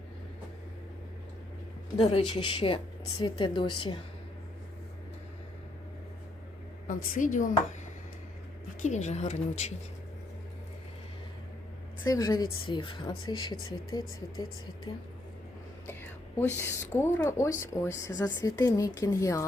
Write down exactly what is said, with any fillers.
До речі, ще цвіте досі анцидіум. Який він же гарнючий. Цей вже відцвів, а цей ще цвіте, цвіте, цвіте. Ось скоро, ось-ось, зацвіте мій кінгіан.